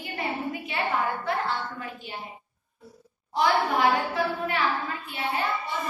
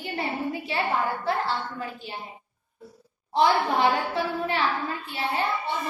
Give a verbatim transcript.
ये महमूद ने क्या है, भारत पर आक्रमण किया है और भारत पर उन्होंने आक्रमण किया है और